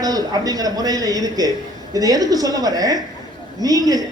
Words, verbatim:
அப்படிங்கிற முறையில இருக்கு. இது எதுக்கு சொல்ல வரேன், நீங்க